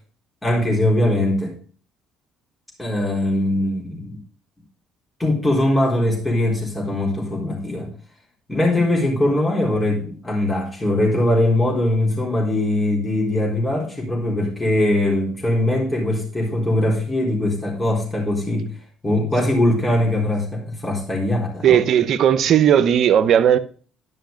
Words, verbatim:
anche se ovviamente ehm, tutto sommato l'esperienza è stata molto formativa. Mentre invece in Cornovaglia vorrei andarci, vorrei trovare il modo, insomma, di, di- di arrivarci proprio perché ho in mente queste fotografie di questa costa così vo- quasi vulcanica fras- frastagliata, Sì, no? ti, ti consiglio di ovviamente